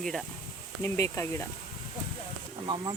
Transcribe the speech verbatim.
ಗಿಡ, ನಿಂಬೆಕಾಯಿ ಗಿಡ. ನಮ್ಮಮ್ಮ